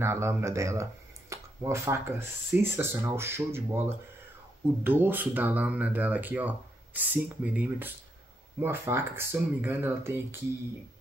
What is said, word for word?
na lâmina dela. Uma faca sensacional, show de bola. O dorso da lâmina dela aqui, ó, cinco milímetros. Uma faca que, se eu não me engano, ela tem aqui